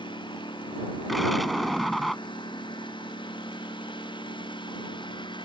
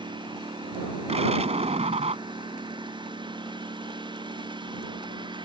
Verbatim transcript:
(no speech)